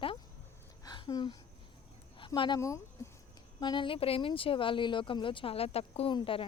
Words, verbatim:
తర్వాత మనము మనల్ని ప్రేమించే వాళ్ళు ఈ లోకంలో చాలా తక్కువ ఉంటారండి.